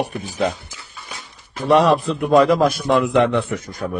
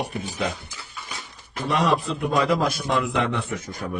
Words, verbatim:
yoxdur bizdə. Bunların hamısını Dubayda maşınların üzərindən sökmüşəm.